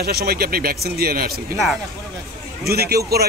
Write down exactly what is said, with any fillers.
আসার সময় কি আপনি ভ্যাকসিন দিয়ে আসছেন? না, যদি কেউ করে